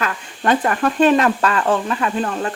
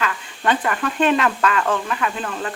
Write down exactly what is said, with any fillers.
ค่ะหลังจากเขาเทน้ำปลาออกนะคะพี่น้องแล้ว